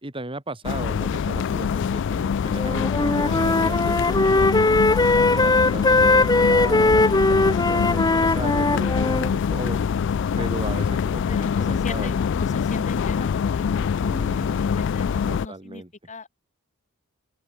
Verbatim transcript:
Y también me ha pasado, ¿no? Que como que los conciertos como que son muy eh, como que están repitiendo las mismas canciones, pero a veces como que me ha Se siente, pasado no se siente lleno porque a veces no totalmente. significa